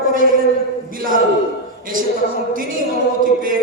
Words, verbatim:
বিলাল এসে তখন তিনি অনুমতি পেয়ে